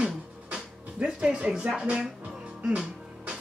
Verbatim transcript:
Mm. This tastes exactly. Mm.